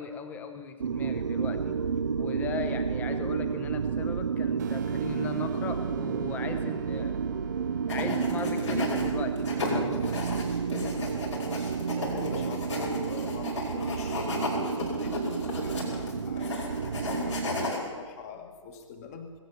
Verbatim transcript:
قوي قوي في دماغي دلوقتي، وده يعني عايز اقول لك ان انا بسببك كان ده خليني ان انا اقرا، وعايز ان عايز اسمع بيك تاني لحد دلوقتي. في وسط البلد